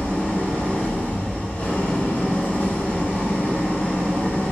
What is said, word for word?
(no speech)